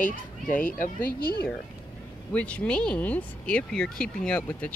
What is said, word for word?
eighth day of the year, which means if you're keeping up with the